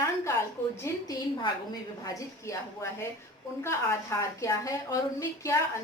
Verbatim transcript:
ज्ञान काल को जिन तीन भागों में विभाजित किया हुआ है उनका आधार क्या है और उनमें क्या